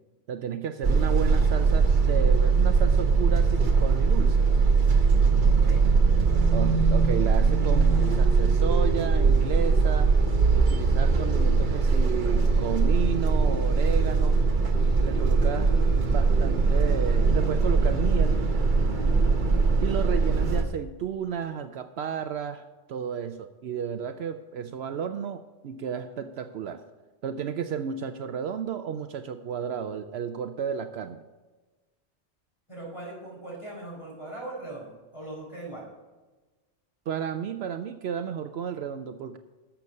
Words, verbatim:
O sea, tenés que hacer una buena salsa, de, una salsa oscura así tipo agridulce. Sí. Oh, ok, la hace con salsa de soya, inglesa, utilizar condimentos así, comino, orégano, le colocas bastante, le puedes colocar miel y lo rellenas de aceitunas, alcaparras, todo eso, y de verdad que eso va al horno y queda espectacular. Pero tiene que ser muchacho redondo o muchacho cuadrado, el, el corte de la carne. Pero ¿cuál, con cuál queda mejor, con el cuadrado o el redondo? ¿O los dos queda igual? Para mí, para mí queda mejor con el redondo porque